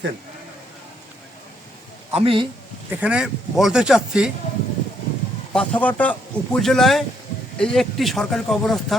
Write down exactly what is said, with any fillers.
আমি এখানে বলতে চাচ্ছি পাথারঘাটা উপজেলায় এই একটি সরকারি কবরস্থান